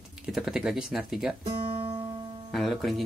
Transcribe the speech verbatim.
Kita petik lagi senar tiga. Nah, lalu kelingking